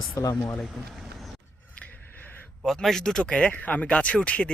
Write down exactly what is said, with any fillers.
আসসালামু আলাইকুম। বদমাইশ দুটোকে আমি গাছে উঠিয়ে